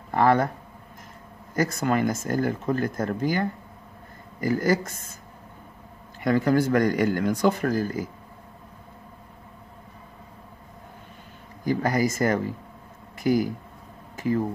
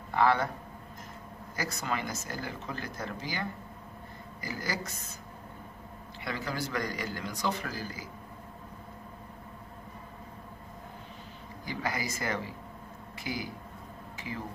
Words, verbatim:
على اكس ماينس ال لكل تربيع الاكس هي كام بالنسبة لل من صفر لل يبقى هيساوي كي كيو